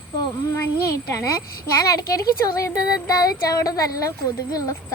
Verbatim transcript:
മഞ്ഞയിട്ടാണ്. ഞാൻ ഇടയ്ക്കിടയ്ക്ക് ചൊറിയുന്നത് എന്താണെന്ന് വെച്ചാൽ അവിടെ നല്ല കൊതുകുള്ള